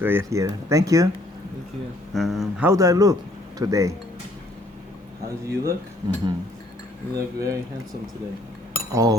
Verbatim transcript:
So you're here. Thank you. Thank you. Um, how do I look today? How do you look? Mm-hmm. You look very handsome today. Oh.